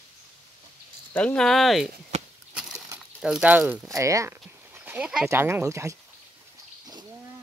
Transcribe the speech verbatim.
Tuấn ơi, từ từ ẻ cái chợ ngắn bự trời.